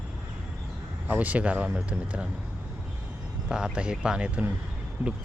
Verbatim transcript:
अवश्य गारवा मिळतो मित्रांनो. पहा आता हे पाण्यातून डुबकी